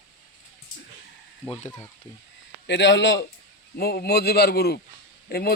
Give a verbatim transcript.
বলতে থাক তুই। এটা হলো মজিবার গ্রুপ। এই